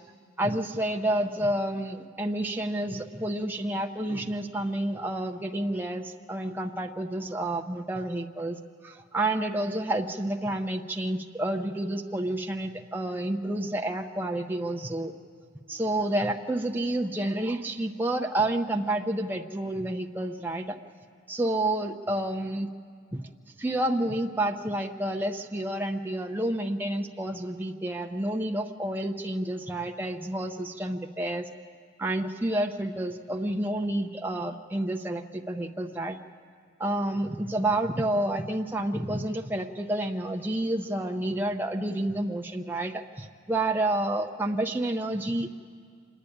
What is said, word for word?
As you said, uh, it's, um, emission is pollution, air pollution is coming, uh, getting less uh, when compared to this uh, motor vehicles, and it also helps in the climate change uh, due to this pollution. It uh, improves the air quality also. So the electricity is generally cheaper uh, when compared to the petrol vehicles, right? So um, fewer moving parts like uh, less wear and tear, low maintenance costs will be there, no need of oil changes, right? Exhaust system repairs and fuel filters. Uh, we no need uh, in this electrical vehicles, right? Um, it's about uh, I think seventy percent of electrical energy is uh, needed uh, during the motion, right? Where uh, combustion energy